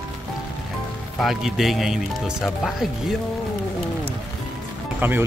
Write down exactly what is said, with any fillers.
Foggy day ngayon dito sa Baguio. Kami